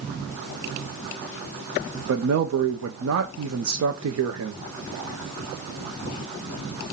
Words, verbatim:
But Melbury would not even stop to hear him.